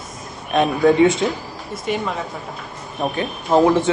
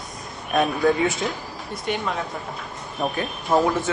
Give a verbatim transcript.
And where do you stay? We stay in Magarpata. Okay. How old is your